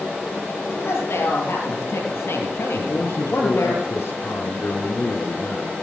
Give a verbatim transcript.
As they all happen to pick the same trade, you wonder where this time during the